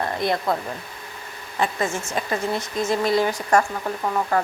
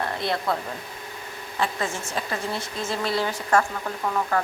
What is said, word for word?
ইয়া করবেন। একটা জিনিস একটা জিনিস কি যে মিলেমিশে কাজ না করলে কোনো কাজ